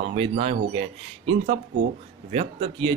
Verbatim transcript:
संवेदनाएं हो गए, इन सब को व्यक्त किए